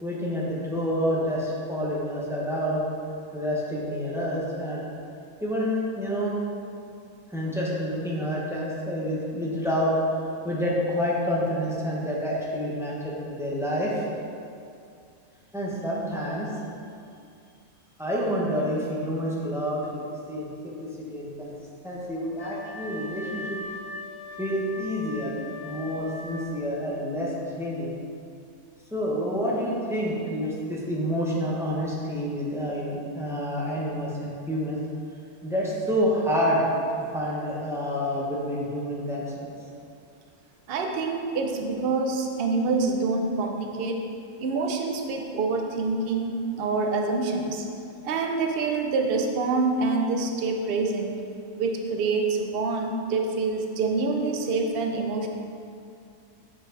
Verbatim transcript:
waiting at the door, just following us around, resting near us, and even you know, and just looking at us uh, with, without with that quiet confidence and that actually matter in their life. And sometimes I wonder if humans love simplicity, simplicity and consistency would actually relationship feel easier, more sincere and less draining. So, what do you think creates this emotional honesty with uh, uh, animals and humans that's so hard to find uh, between humans themselves? I think it's because animals don't complicate emotions with overthinking or assumptions, and they feel, they respond, and they stay present, which creates a bond that feels genuinely safe and emotional.